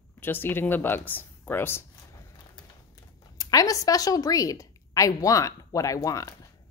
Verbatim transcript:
just eating the bugs. Gross. I'm a special breed. I want what I want.